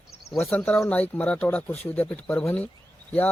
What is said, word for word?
वसंतराव नाईक मराठवाडा कृषी विद्यापीठ परभणी